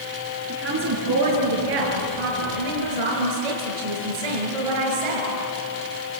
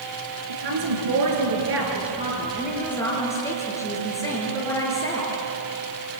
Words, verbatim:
He comes and bores me to death, and then goes off and snakes me. She's insane for what I said.